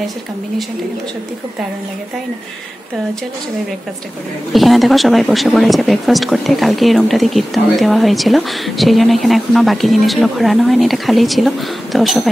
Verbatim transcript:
এর কম্বিনেশনটা কিন্তু সত্যি খুব দারুণ লাগে, তাই না? তো চলো সবাই ব্রেকফাস্টটা করি। এখানে দেখো সবাই বসে পড়েছে ব্রেকফাস্ট করতে। কালকে এই রুমটাতে কীর্তন দেওয়া হয়েছিল, সেই জন্য এখানে এখনও বাকি জিনিসগুলো ঘোরানো হয়নি, এটা খালি ছিল। তো সবাই